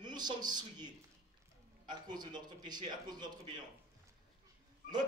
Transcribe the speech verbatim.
Nous nous sommes souillés à cause de notre péché, à cause de notre obéissance.